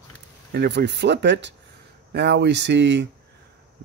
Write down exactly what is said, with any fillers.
And if we flip it, now we see